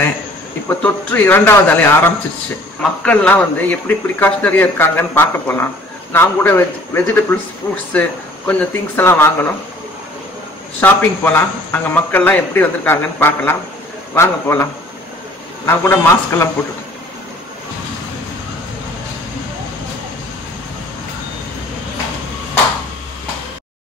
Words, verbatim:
இப்போ தொற்று இரண்டாவது அலை ஆரம்பிச்சிருச்சு. மக்கள்லாம் வந்து எப்படி ப்ரிகாஷனரியாக இருக்காங்கன்னு பார்க்க போகலாம். நான் கூட வெஜ் வெஜிடபிள்ஸ் ஃப்ரூட்ஸு கொஞ்சம் திங்ஸ் எல்லாம் வாங்கணும். ஷாப்பிங் போகலாம். அங்கே மக்கள்லாம் எப்படி வந்திருக்காங்கன்னு பார்க்கலாம். வாங்க போகலாம். நான் கூட மாஸ்க் எல்லாம் போட்டுட்டேன்.